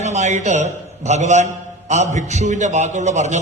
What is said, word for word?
ായിട്ട് ഭഗവാൻ ആ ഭിക്ഷുവിന്റെ വാക്കുകൾ പറഞ്ഞത്